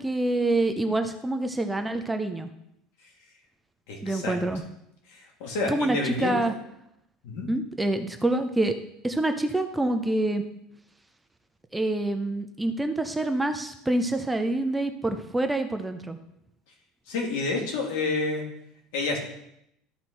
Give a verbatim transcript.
que igual es como que se gana el cariño, yo encuentro. Exacto. O Es sea, como una independiente. chica, Ujú. ¿Mm? Eh, disculpa, que es una chica como que eh, intenta ser más princesa de Disney por fuera y por dentro. Sí, y de hecho, eh, ella